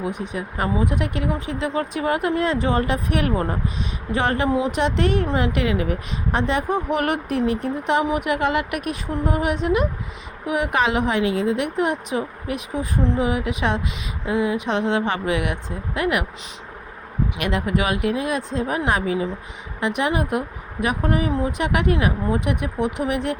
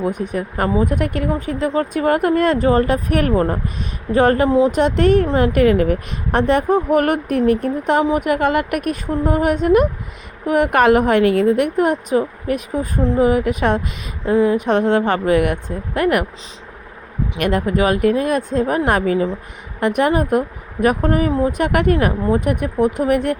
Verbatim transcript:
বসিয়েছে। আর মোচাটা কীরকম সিদ্ধ করছি বলো তো, আমি আর জলটা ফেলবো না, জলটা মোচাতেই টেনে নেবে। আর দেখো হলুদ দিনে কিন্তু তাও মোচার কালারটা কি সুন্দর হয়েছে না, কালো হয়নি কিন্তু, দেখতে পাচ্ছ বেশ খুব সুন্দর একটা সাদা সাদা ভাব রয়ে গেছে, তাই না? এ দেখো জল টেনে গেছে, এবার নামিয়ে নেবো। আর জানো তো যখন আমি মোচা কাটি না, মোচার যে প্রথমে যে